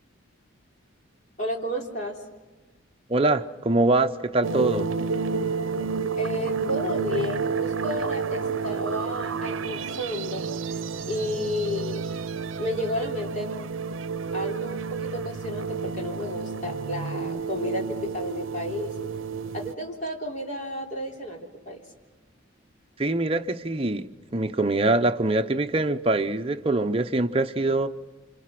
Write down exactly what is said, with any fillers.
Hola, ¿cómo estás? Hola, ¿cómo vas? ¿Qué tal todo? Eh, todo bien. Justo ahora estaba almorzando y me llegó a la mente algo un poquito cuestionante porque no me gusta la comida típica de mi país. ¿A ti te gusta la comida tradicional de tu país? Sí, mira que sí, mi comida, la comida típica de mi país, de Colombia, siempre ha sido